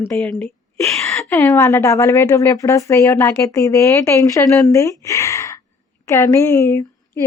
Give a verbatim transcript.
ఉంటాయండి. మన డబల్ బెడ్రూమ్లు ఎప్పుడు వస్తాయో నాకైతే ఇదే టెన్షన్ ఉంది. కానీ